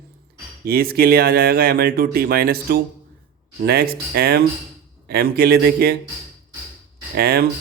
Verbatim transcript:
ये इसके लिए आ जाएगा M L two T minus two. Next M M के लिए देखिए एम